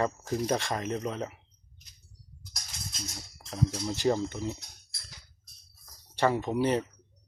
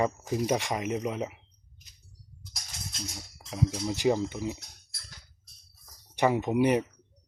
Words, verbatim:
ครับขึงตะข่ายเรียบร้อยแล้วนะครับกำลังจะมาเชื่อมตัวนี้ช่างผมเนี่ย